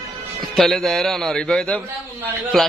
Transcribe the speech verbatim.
তাহলে দেয় না রিভাই দেব